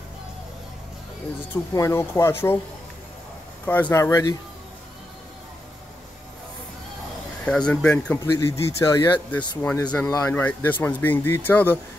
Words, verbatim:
There's a two point oh Quattro. Car's not ready. Hasn't been completely detailed yet. This one is in line right. This one's being detailed. The